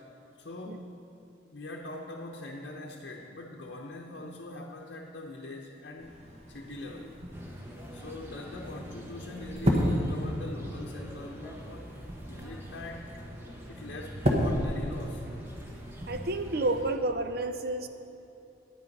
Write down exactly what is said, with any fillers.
So we have talked about center and state, but governance also happens at the village and city level. So does the constitution really cover the local circle, or is it that it left ordinary laws? I think local governance is